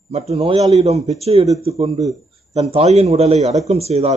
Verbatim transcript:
மற்ற நோயாளியிடம் பிச்சை எடுத்து கொண்டு தன் தாயின் உடலை அடக்கம் செய்தார்.